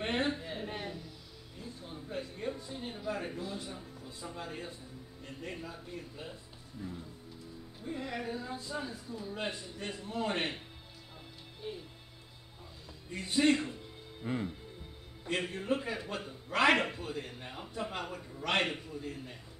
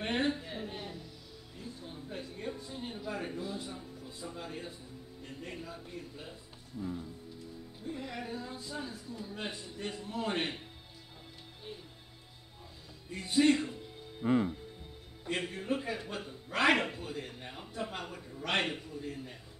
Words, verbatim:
Amen? Amen. He's going to bless you. You ever seen anybody doing something for somebody else and, and they not being blessed? Mm. We had in our Sunday school lesson this morning, Ezekiel. Mm. If you look at what the writer put in now, I'm talking about what the writer put in now.